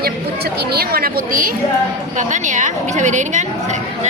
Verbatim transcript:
Pucet ini yang warna putih, kelihatan ya, bisa bedain kan? Nah,